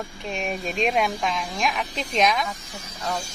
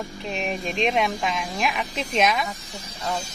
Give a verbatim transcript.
Oke, jadi rem tangannya aktif ya. Aktif. Oke.